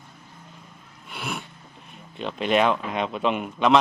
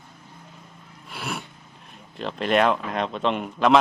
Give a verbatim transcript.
เกือบไปแล้วนะครับก็ต้องระมัด